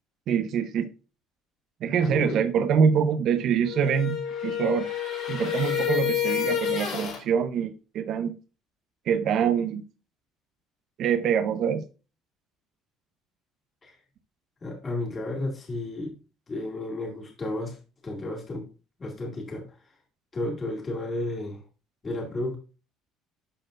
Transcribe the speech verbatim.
Sí, sí, sí. Es que en serio, o sea, importa muy poco, de hecho, y eso se ven incluso ahora, importa muy poco lo que se diga sobre la producción y qué tan, qué tan eh, pegajoso es. A, a mí la verdad sí eh, me, me gusta bastante, bastante, bastantica todo, todo el tema de, de la producción